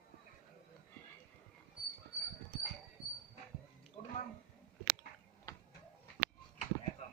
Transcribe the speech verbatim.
Good man.